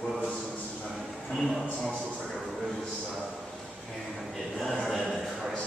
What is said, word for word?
Well,